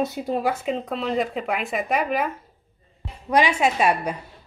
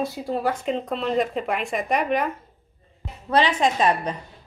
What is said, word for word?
Ensuite, on va voir ce qu'elle, comment elle nous a préparé sa table. Là. Voilà sa table.